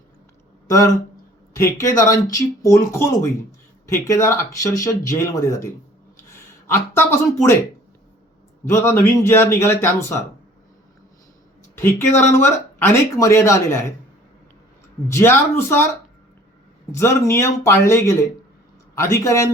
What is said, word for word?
तर ठेकेदारांची पोलखोल होईल, ठेकेदार अक्षरशः जेलमध्ये जातील. आत्तापासून पुढे जो आता नवीन जे आर निघाला त्यानुसार ठेकेदारांवर अनेक मर्यादा आलेल्या आहेत. जे आर नुसार जर नियम पाळले गेले, अधिकाऱ्यांनी